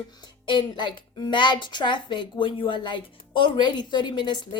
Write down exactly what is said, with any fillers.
in like mad traffic when you are like already thirty minutes late.